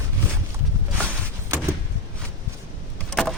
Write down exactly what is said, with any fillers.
(no speech)